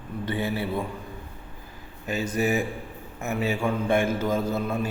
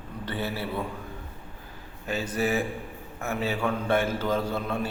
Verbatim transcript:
ধুয়ে নেব। এই যে আমি এখন ডাইল ধোয়ার জন্য